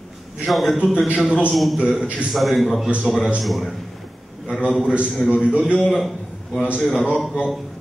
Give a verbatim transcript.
Diciamo che tutto il centro-sud ci sta dentro a questa operazione. È arrivato pure il sindaco di Togliola. Buonasera Rocco.